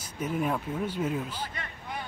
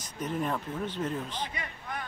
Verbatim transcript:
Deri ne yapıyoruz? Veriyoruz.